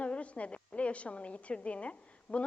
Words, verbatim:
koronavirüs nedeniyle yaşamını yitirdiğini, bunun